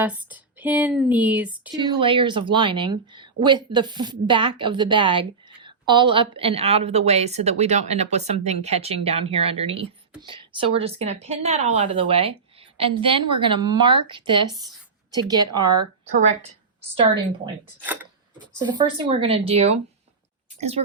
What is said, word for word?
just pin these two layers of lining with the f back of the bag all up and out of the way so that we don't end up with something catching down here underneath. So we're just going to pin that all out of the way, and then we're going to mark this to get our correct starting point. So the first thing we're going to do is we're